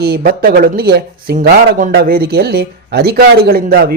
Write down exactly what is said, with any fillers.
ಈ ಭತ್ತಗಳೊಂದಿಗೆ ಸಿಂಗಾರಗೊಂಡ ವೇದಿಕೆಯಲ್ಲಿ ಅಧಿಕಾರಿಗಳಿಂದ